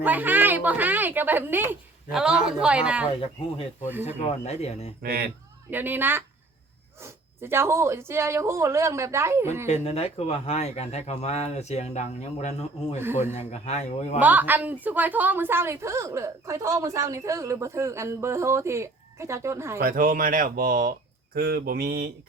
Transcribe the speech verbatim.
คอยให้บ่ให้ก็แบบนี้อารมณ์คอยนะคอยอยากฮู้เหตุผลซะก่อนได้เดี๋ยวนี้แม่นเดี๋ยวนี้นะจะจะฮู้จะจะฮู้เรื่องแบบใดมันเป็นอันใดคือว่าให้กันแท้เข้ามาเสียงดังยังบ่ทันฮู้เหตุผลยังก็ให้โวยว่าบ่อันสุคอยโทรมื้อเช้านี่ถึกเลยคอยโทรมื้อเช้านี่ถึกหรือบ่ถึกอันเบอร์โทรที่เขาเจ้าจดให้คอยโทรมาแล้วบ่คือบ่มี